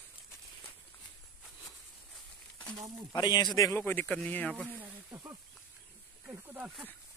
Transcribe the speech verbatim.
अरे यहीं से देख लो, कोई दिक्कत नहीं है यहाँ पर।